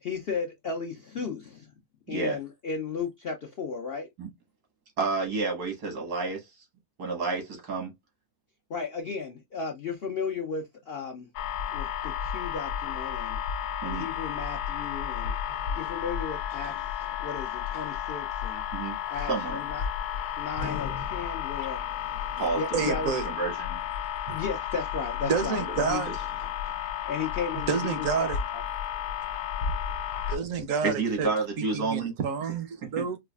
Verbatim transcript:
He said Elisus in yeah. in Luke chapter four, right? Uh, yeah, where he says Elias, when Elias has come. Right. Again, uh, you're familiar with um, with the Q document and, and mm-hmm. Hebrew Matthew, and you're familiar with Acts, what is it, twenty-six, and mm-hmm. Acts nine or ten, where Paul's the conversion. Yes, that's right. That's doesn't right. God? He just, and he came. In doesn't God? Doesn't God? Is he the God of the Jews only? Tongues, though?